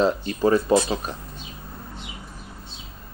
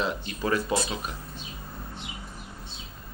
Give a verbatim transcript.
i pored potoka.